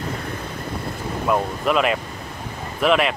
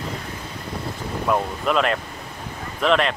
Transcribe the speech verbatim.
Màu rất là đẹp, rất là đẹp.